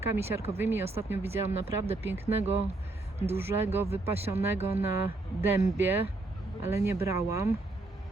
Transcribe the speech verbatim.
Kami siarkowymi ostatnio widziałam naprawdę pięknego, dużego, wypasionego na dębie, ale nie brałam.